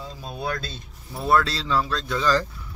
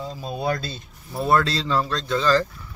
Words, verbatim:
महुआ D महुआ D नाम का एक जगह है,